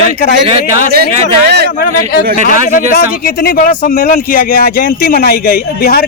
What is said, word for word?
कितनी बड़ा सम्मेलन किया गया, जयंती मनाई गई, बिहार